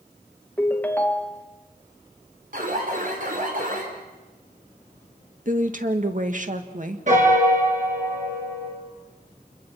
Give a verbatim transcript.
Billy turned away sharply.